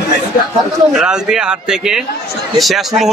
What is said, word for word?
রাজদিয়া হাট থেকে শেষ মুহূর্তে